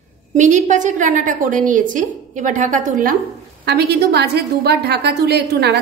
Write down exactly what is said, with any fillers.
Minute পাঁচেক রান্নাটা করে নিয়েছি, এবার ঢাকা তুললাম। আমি কিন্তু মাঝে দুবার ঢাকা তুলে একটু নাড়া